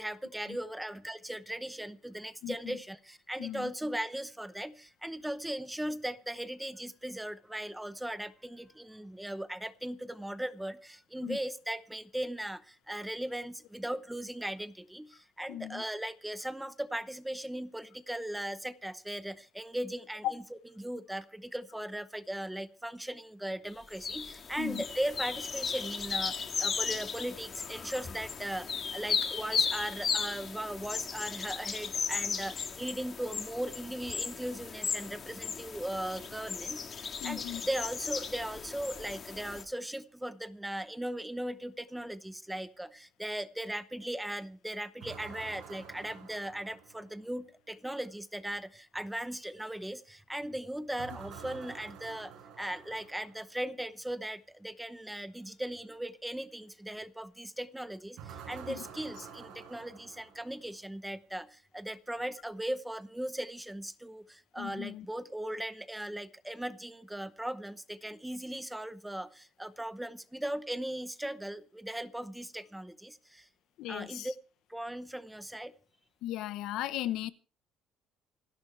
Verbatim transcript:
have to carry over our culture tradition to the next generation, and it also values for that, and it also ensures that the heritage is preserved while also adapting it in uh, adapting to the modern world in ways that maintain uh, uh, relevance without losing identity. And uh, like uh, some of the participation in political uh, sectors where uh, engaging and informing youth are critical for uh, fi- uh, like functioning uh, democracy, and their participation in uh, uh, pol- politics ensures that uh, like voice are uh, vo- voice are ha- ahead, and uh, leading to a more indivi- inclusiveness and representative uh, governance. And they also they also like they also shift for the uh, innov- innovative technologies, like uh, they they rapidly add they rapidly advance like adapt the adapt for the new technologies that are advanced nowadays, and the youth are often at the uh, like at the front end, so that they can uh, digitally innovate anything with the help of these technologies, and their skills in technologies and communication that uh, that provides a way for new solutions to uh, like both old and uh, like emerging uh, problems. They can easily solve uh, uh, problems without any struggle with the help of these technologies. Uh, is there Yes. a point from your side? Yeah, yeah. A